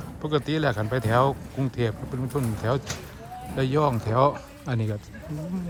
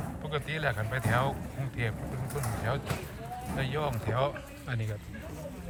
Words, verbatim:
ปกติแล้วกันไปแถวกรุงเทพเป็นคนแถวระยองแถวอันนี้ก็